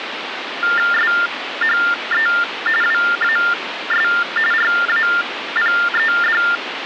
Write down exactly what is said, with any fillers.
(no speech)